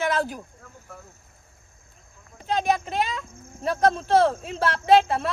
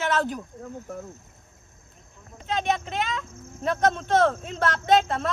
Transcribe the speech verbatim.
આવજો. ચાલ દેખરે નકમ તો ઇન બાપ દે તમાર